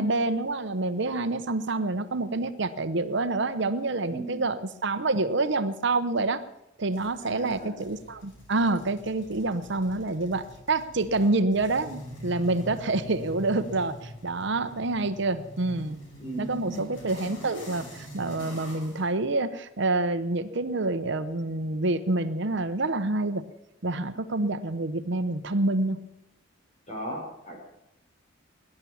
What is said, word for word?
bên đúng không, là mình viết hai nét song song rồi nó có một cái nét gạch ở giữa nữa, giống như là những cái gợn sóng ở giữa dòng sông vậy đó, thì nó sẽ là cái chữ sông. À, cái cái chữ dòng sông nó là như vậy đó, chỉ cần nhìn vô đó là mình có thể hiểu được rồi đó, thấy hay chưa? Ừ. Nó có một số cái từ Hán tự mà mà, mà mình thấy uh, những cái người uh, Việt mình uh, rất là hay. Và, và Hải có công nhận là người Việt Nam mình thông minh không? Có.